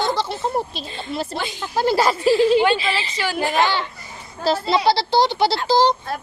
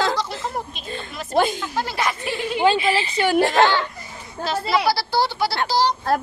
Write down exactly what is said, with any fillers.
Tawag akong kamot. Mas kapal ng gabi. Wine collection. Tapos napadato, napadato.